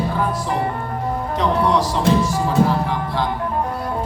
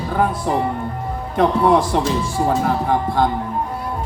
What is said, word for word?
ร่างทรงเจ้าพ่อสมเด็จสุวรรณาภาพันธ์